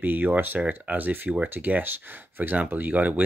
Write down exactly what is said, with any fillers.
be your cert as if you were to get, for example, you got a